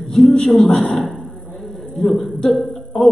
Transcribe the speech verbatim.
Use your mind. You know, the,